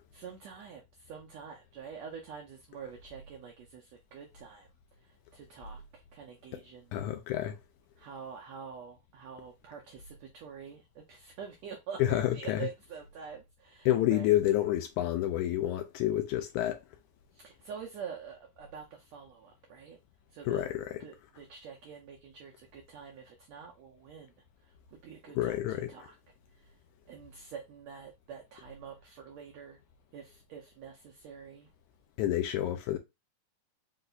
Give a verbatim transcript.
Sometimes, sometimes, right? Other times it's more of a check-in, like, is this a good time to talk? Kind of gauging. Okay. How how how participatory some people are okay. feeling sometimes. And what do you but, do if they don't respond the way you want to with just that? It's always a, a, about the follow-up, right? So the, right, right. The, the check-in, making sure it's a good time. If it's not, well, when would be a good right, time right. to talk? And setting that, that time up for later if if necessary. And they show up for the